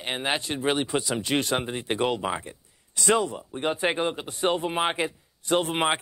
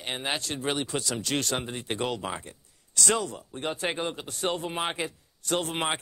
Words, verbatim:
and that should really put some juice underneath the gold market. Silver. We go take a look at the silver market. Silver market.